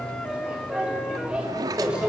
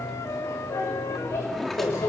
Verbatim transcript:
(no speech)